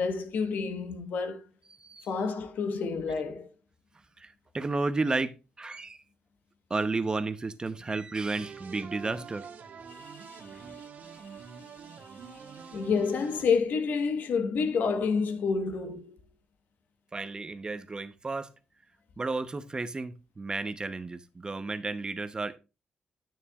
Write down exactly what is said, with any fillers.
Rescue team work fast to save lives. Technology like early warning systems help prevent big disaster. Yes, and safety training should be taught in school too. Finally, India is growing fast but also facing many challenges. Government and leaders are